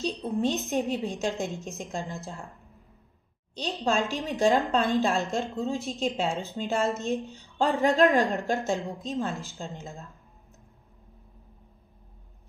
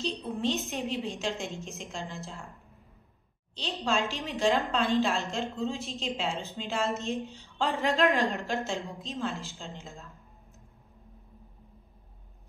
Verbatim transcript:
की उम्मीद से भी बेहतर तरीके से करना चाहा। एक बाल्टी में गर्म पानी डालकर गुरुजी के पैर उसमें डाल दिए और रगड़ रगड़ कर तलवों की मालिश करने लगा।